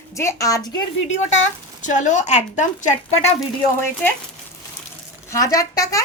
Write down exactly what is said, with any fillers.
যে আজকের ভিডিওটা চলো একদম চটপটা ভিডিও হয়েছে। হাজার টাকা